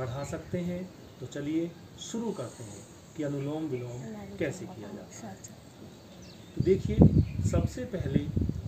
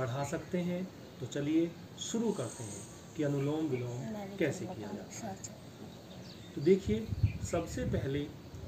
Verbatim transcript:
बढ़ा सकते हैं। तो चलिए शुरू करते हैं कि अनुलोम विलोम कैसे किया जाता है। तो देखिए, सबसे पहले